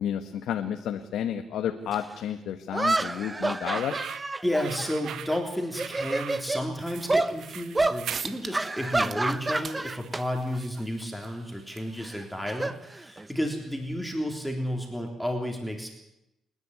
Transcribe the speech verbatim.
you know, some kind of misunderstanding if other pods change their sounds or use new dialects? Yeah, so dolphins can sometimes get confused or even just ignore each other if a pod uses new sounds or changes their dialect, because the usual signals won't always make